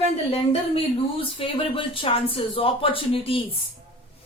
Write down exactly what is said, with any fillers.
When the lender may lose favorable chances, opportunities